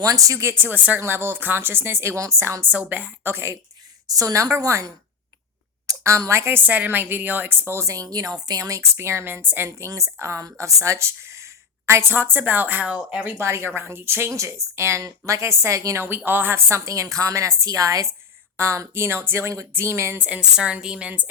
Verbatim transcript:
Once you get to a certain level of consciousness, it won't sound so bad. Okay. So number one, um, like I said in my video exposing, you know, family experiments and things um, of such, I talked about how everybody around you changes. And like I said, you know, we all have something in common as T Is, um, you know, dealing with demons and certain demons